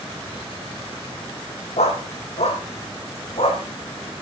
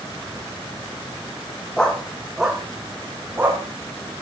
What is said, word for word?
(no speech)